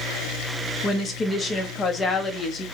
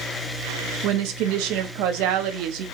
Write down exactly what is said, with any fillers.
when this condition of causality is